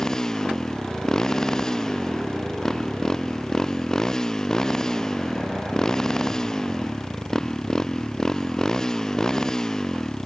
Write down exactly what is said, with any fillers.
(no speech)